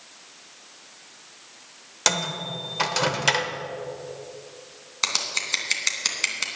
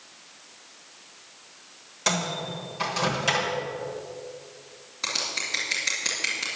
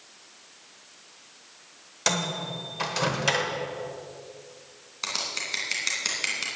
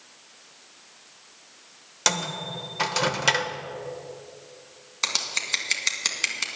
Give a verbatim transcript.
(no speech)